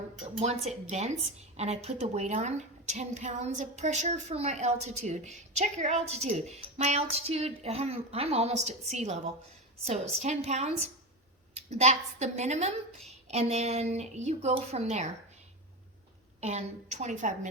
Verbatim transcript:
once it vents and I put the weight on, ten pounds of pressure for my altitude. Check your altitude. My altitude, I'm, I'm almost at sea level. So it's ten pounds. That's the minimum. And then you go from there. And twenty-five minutes.